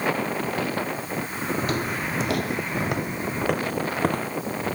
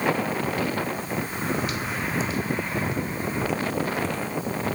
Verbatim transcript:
(no speech)